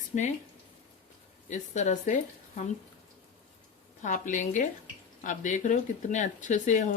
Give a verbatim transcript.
इसमें इस तरह से हम थाप लेंगे। आप देख रहे हो कितने अच्छे से हो